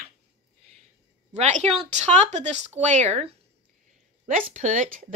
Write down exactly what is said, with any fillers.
right here on top of the square, let's put